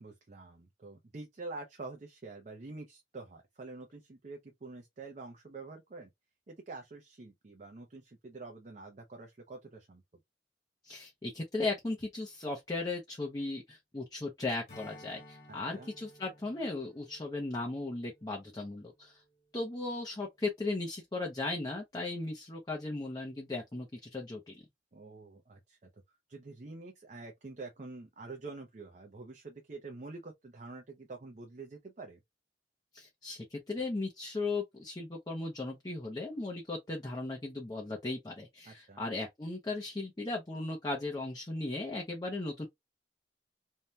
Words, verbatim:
বুঝলাম। তো digital art সহজে শেয়ার বা রিমিক্স তো হয়। ফলে নতুন শিল্পীরা কি পুরনো স্টাইল বা অংশ ব্যবহার করেন? এতে কি আসল শিল্পী বা নতুন শিল্পীদের অবদান আলাদা করা আসলে কতটা সম্ভব? এক্ষেত্রে এখন কিছু সফটওয়্যারে ছবি উৎস ট্র্যাক করা যায়। আর আচ্ছা। কিছু প্ল্যাটফর্মে উ উৎসবের নামও উল্লেখ বাধ্যতামূলক। তবুও সব ক্ষেত্রে নিশ্চিত করা যায় না, তাই মিশ্র কাজের মূল্যায়ন কিন্তু এখনো কিছুটা জটিল। ও আচ্ছা। তো যদি রিমিক্স অ্যা কিন্তু এখন আরো জনপ্রিয় হয়, ভবিষ্যতে কি এটার মৌলিকত্বের ধারণাটা কি তখন বদলে যেতে পারে? সেক্ষেত্রে মিশ্র শিল্পকর্ম জনপ্রিয় হলে মৌলিকত্বের ধারণা কিন্তু বদলাতেই পারে। আচ্ছা। আর এখনকার শিল্পীরা পুরোনো কাজের অংশ নিয়ে একেবারে নতুন